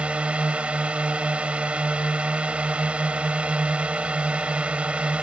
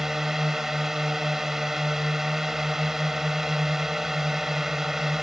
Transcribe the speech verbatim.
(no speech)